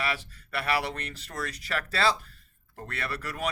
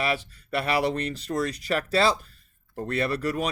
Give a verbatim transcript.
has the Halloween stories checked out, but we have a good one